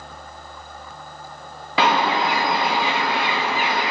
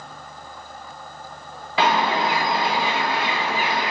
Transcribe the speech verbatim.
(no speech)